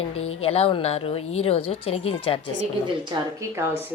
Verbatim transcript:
అండి ఎలా ఉన్నారు? ఈరోజు శనగింజలు చారు చేసుకుందాం. శనగింజల చారుకి కావాల్సిన